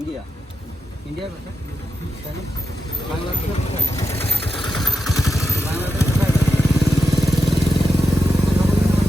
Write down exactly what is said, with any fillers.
India ইন্ডিয়ার ভাষা বাংলাদেশের ভাষা বাংলাদেশের